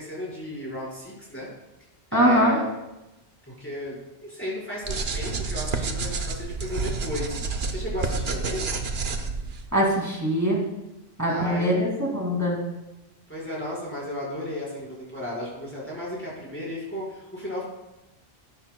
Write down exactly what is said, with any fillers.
cena de Round six, né? Aham. Uhum. É, porque, não sei, não faz tanto tempo que eu assisti, mas eu depois depois. Você chegou a assistir também? Assistia. A primeira e a segunda. Pois é, nossa, mas eu adorei a segunda temporada. Acho que eu gostei até mais do que a primeira e ficou, o final